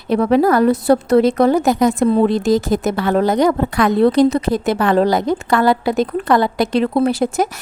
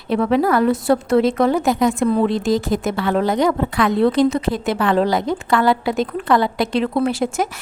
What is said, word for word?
এভাবে না আলুর চপ তৈরি করলে দেখা যাচ্ছে মুড়ি দিয়ে খেতে ভালো লাগে, আবার খালিও কিন্তু খেতে ভালো লাগে। কালারটা দেখুন, কালারটা কীরকম এসেছে।